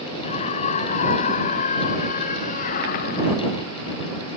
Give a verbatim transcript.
(no speech)